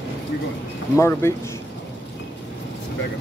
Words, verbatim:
Where you going? Myrtle Beach.